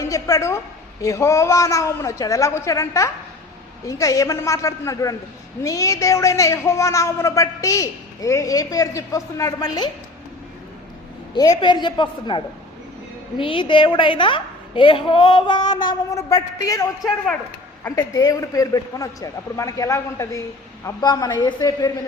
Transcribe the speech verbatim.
ఏం చెప్పాడు? యెహోవా నామమున వచ్చాడు. ఎలాగ వచ్చాడంట? ఇంకా ఏమని మాట్లాడుతున్నాడు చూడండి. నీ దేవుడైన యెహోవా నామమును బట్టి ఏ ఏ పేరు చెప్పొస్తున్నాడు? మళ్ళీ ఏ పేరు చెప్పొస్తున్నాడు? నీ దేవుడైన యెహోవా నామమును బట్టి అని వచ్చాడు వాడు. అంటే దేవుని పేరు పెట్టుకొని వచ్చాడు. అప్పుడు మనకి ఎలాగుంటుంది? అబ్బా మన యేసే పేరు మీద